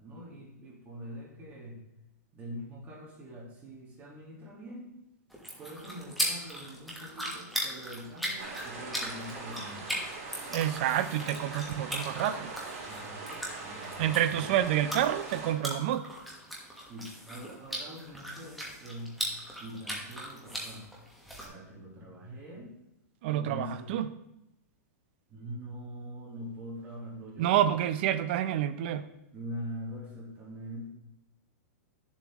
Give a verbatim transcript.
¿no? Y, y puede que del mismo carro, si, si se administra bien, puede convertir un poquito sobre el carro. Exacto, y te compras tu moto más rápido. Entre tu sueldo y el carro, te compras la moto. ¿O lo trabajas tú? No, no puedo trabajarlo yo. No, porque es cierto, estás en el empleo.